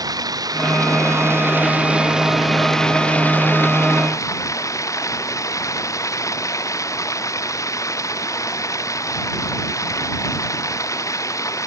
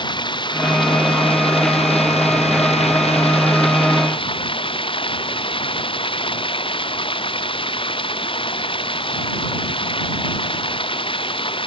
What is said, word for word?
(no speech)